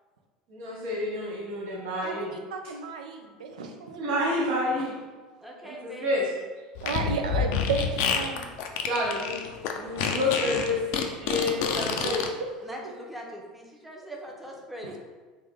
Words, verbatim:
No, say you know, you know the Mai. You fucking Mai, bitch. Mai, Mai. Okay, bitch. Fish. Uh, yeah, like bitch. Got it. Look at the fish. Not to look at the fish. She's trying to say if I toss pretty.